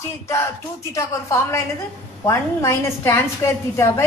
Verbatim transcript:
theta two theta ஒரு formula என்னது one minus tan square theta by